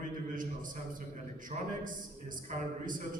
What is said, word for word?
Division of Samsung Electronics is current research